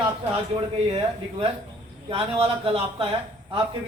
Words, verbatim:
आपसे हाथ जोड़ के ये है रिक्वेस्ट कि आने वाला कल आपका है, आपके